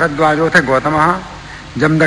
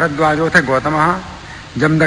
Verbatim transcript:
भरद्वाजोऽथ गौतमः जमदग्नि